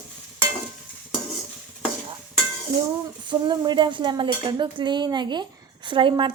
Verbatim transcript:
ನೀವು full medium ಫ್ಲೇಮಲ್ಲಿ ಇಟ್ಕೊಂಡು ಕ್ಲೀನಾಗಿ ಫ್ರೈ ಮಾಡ್ತಾ